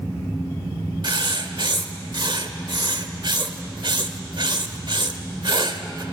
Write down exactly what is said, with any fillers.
(no speech)